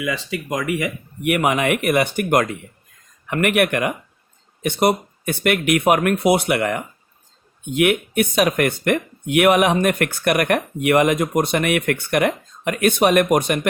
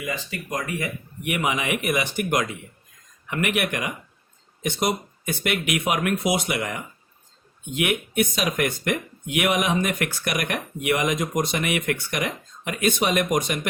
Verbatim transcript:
Elastic body है, ये माना एक इलास्टिक बॉडी है। हमने क्या करा, इसको इस पर एक डीफॉर्मिंग फोर्स लगाया। ये इस सरफेस पे ये वाला हमने फिक्स कर रखा है, ये वाला जो पोर्शन है ये फिक्स करा है, और इस वाले पोर्शन पे